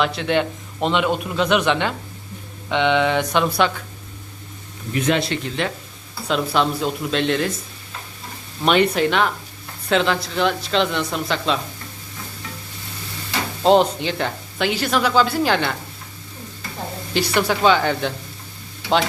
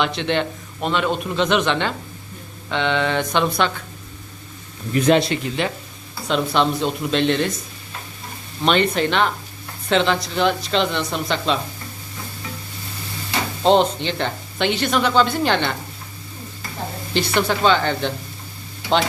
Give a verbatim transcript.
Bahçede onları otunu kazarız anne. Ee, sarımsak güzel şekilde sarımsağımızı otunu belleriz. Mayıs ayına seradan çıkarız yani sarımsaklar. Olsun yeter. Sen yeşil sarımsak var bizim yerine. Yeşil sarımsak var evde.